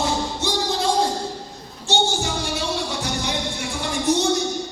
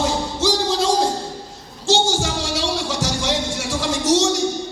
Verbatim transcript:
Huyo ni mwanaume. Nguvu za mwanaume kwa taarifa yenu zinatoka miguuni.